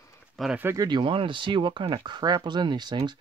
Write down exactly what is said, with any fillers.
But I figured you wanted to see what kind of crap was in these things,